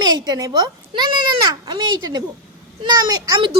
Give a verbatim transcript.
এইটা নেব, না না না না আমি এইটা নেব, না আমি আমি